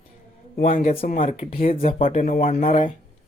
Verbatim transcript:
वांग्याचं मार्केट हे झपाट्यानं वाढणार आहे.